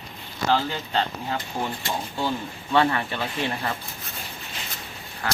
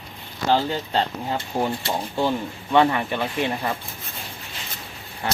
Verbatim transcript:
เราเลือกตัดนะครับโคนสองต้นว่านหางจระเข้นะครับ